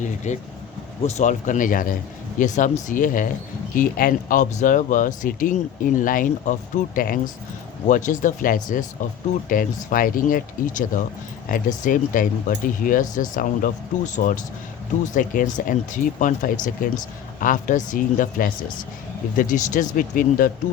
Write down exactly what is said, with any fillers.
Related वो solve करने जा रहे हैं। ये सम्स ये है कि an observer sitting in line of to tanks watches the flashes of two tanks firing at each other at the same time, but he hears the sound of two shots two seconds and three point five seconds after seeing the flashes. If the distance between the two